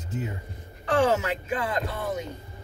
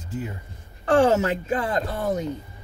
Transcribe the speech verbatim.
deer. Oh my God, Ollie.